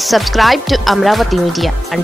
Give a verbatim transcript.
Subscribe to Amravati Media and